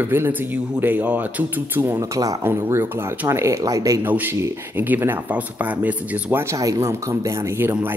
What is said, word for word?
revealing to you who they are, two two two on the clock, on the real clock, trying to act like they know shit and giving out falsified messages. Watch how Elam come down and hit them like